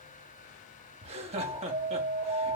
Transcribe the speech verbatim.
(no speech)